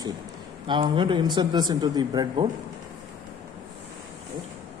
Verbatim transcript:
Now I am going to insert this into the breadboard.